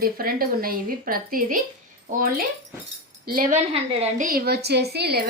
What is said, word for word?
డిఫరెంట్గా ఉన్నాయి. ఇవి ప్రతిదీ ఓన్లీ లెవెన్ హండ్రెడ్ అండి. ఇవి వచ్చేసి లెవెన్